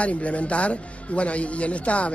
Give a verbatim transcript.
implementar, y bueno, y, y en esta